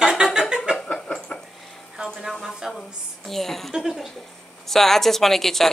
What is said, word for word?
Helping out my fellows. Yeah. So I just want to get your